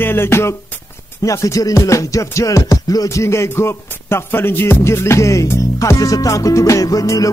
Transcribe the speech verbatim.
la jóg ñàkk jëriñu la jëf jël loo ji ngay góob tax falu njiit ngir liggéey xaase sa tànk tubéy ba ñii la